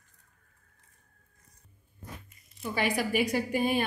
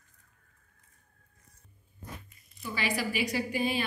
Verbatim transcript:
तो गाइस अब देख सकते हैं